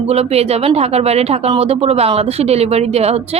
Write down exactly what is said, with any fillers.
গুলো পেয়ে যাবেন ঢাকার বাইরে ঢাকার মধ্যে পুরো বাংলাদেশে ডেলিভারি দেওয়া হচ্ছে।